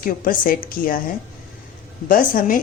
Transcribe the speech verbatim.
के ऊपर सेट किया है। बस हमें